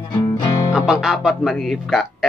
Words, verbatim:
Ang pang-apat, mag-i-if ka.